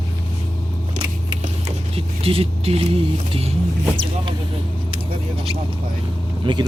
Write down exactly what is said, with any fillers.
May